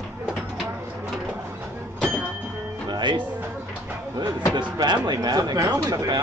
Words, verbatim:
Nice. Good. It's this family, man. It's a family.